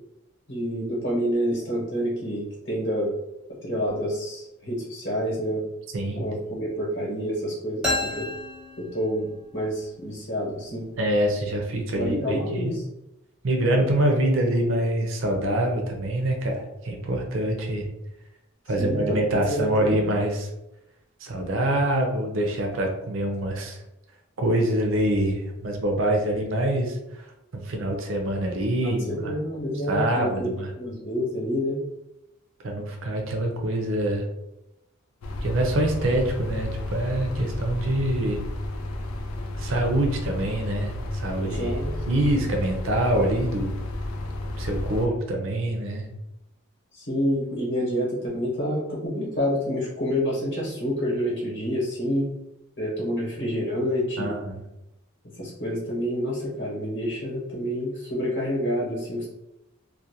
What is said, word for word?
de dopamina instantânea que, que tem da, atrelado às redes sociais, né? Sim. A comer porcaria, essas coisas assim que eu, que eu tô mais viciado, assim. É, você já fica Isso aí ali dá meio uma... que migrando para uma vida ali mais saudável também, né, cara? Que é importante fazer uma Sim, dá pra fazer alimentação ali até. mais saudável, deixar para comer umas coisas ali, umas bobagens ali mais no final de semana Final de ali, uma- semana, exato, uma sábado, vez, uma, duas vezes ali, né? para não ficar aquela coisa que não é só estético, né? Tipo, é questão de saúde também, né? Saúde Exato. física, mental ali do seu corpo também, né? Sim, e minha dieta também tá, tá complicada. Tô me- comendo bastante açúcar durante o dia, assim, é, tomando refrigerante, Ah, essas coisas também, nossa, cara, me deixa também sobrecarregado, assim,